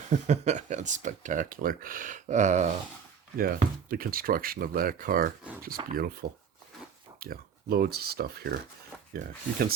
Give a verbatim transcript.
That's spectacular. Uh, yeah, the construction of that car, just beautiful. Yeah, loads of stuff here. Yeah, you can